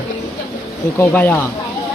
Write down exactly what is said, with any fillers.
Cô cô bay à?